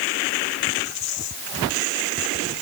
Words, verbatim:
(no speech)